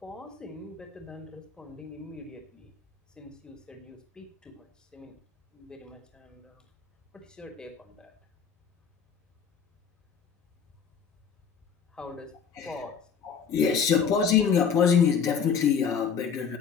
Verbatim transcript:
Pausing better than responding immediately, since you said you speak too much. I mean, very much. And uh, what is your take on that? How does pause? Yes, so pausing, uh, pausing is definitely uh, better